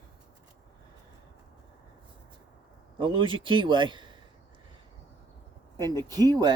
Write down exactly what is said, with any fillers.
Don't lose your keyway. And the keyway